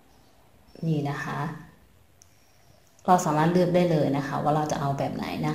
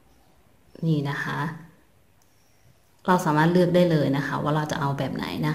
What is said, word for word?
นี่นะคะเราสามารถเลือกได้เลยนะคะว่าเราจะเอาแบบไหนนะ